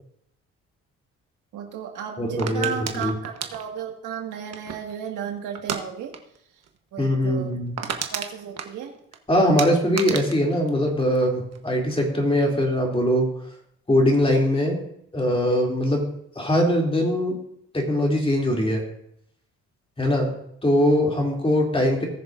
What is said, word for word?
वो तो आप वो तो जितना है काम जी। करते जाओगे उतना नया-नया जो है लर्न करते जाओगे। वो हुँ, एक हुँ, हुँ। प्रोसेस होती है। हाँ, हमारे उसमें भी ऐसी है ना मतलब आईटी सेक्टर में या फिर आप बोलो कोडिंग लाइन में अ, मतलब हर दिन टेक्नोलॉजी चेंज हो रही है, है ना? तो हमको टाइम के